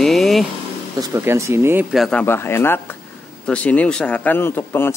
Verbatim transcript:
Ini terus bagian sini biar tambah enak. Terus ini usahakan untuk pengecekan